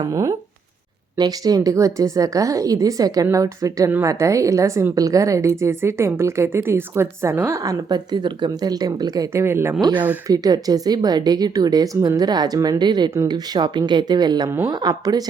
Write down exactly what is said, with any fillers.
Next ఇంటికి వచ్చేసాక ఇది సెకండ్ అవుట్ఫిట్ అనమాట. ఇలా సింపుల్గా రెడీ చేసి టెంపుల్కి అయితే తీసుకొచ్చాను. అనపర్తి దుర్గమ్మ తల్లి టెంపుల్కి అయితే వెళ్ళాము. ఈ అవుట్ఫిట్ వచ్చేసి బర్త్డేకి టూ డేస్ ముందు రాజమండ్రి రిటర్న్ గిఫ్ట్ షాపింగ్కి అయితే వెళ్ళాము. అప్పుడు